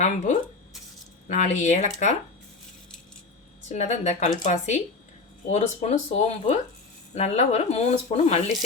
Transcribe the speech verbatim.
கிராம்பு, நாலு ஏலக்காய், சின்னதாக இந்த கல்பாசி, ஒரு ஸ்பூனு சோம்பு, நல்லா ஒரு மூணு ஸ்பூனு மல்லி